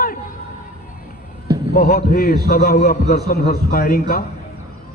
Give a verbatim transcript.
बहुत ही सदा हुआ प्रदर्शन है फायरिंग का।